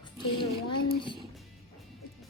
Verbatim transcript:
Tier ones.